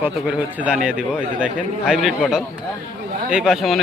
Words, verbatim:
কত করে হচ্ছে জানিয়ে দিব। এই যে দেখেন হাইব্রিড পটল, এই পাশে মনে